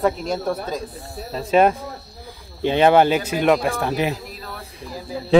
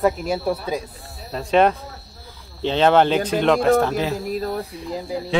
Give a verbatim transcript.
quinientos tres. Gracias. Y allá va Alexis López también. Bienvenidos y bienvenidos.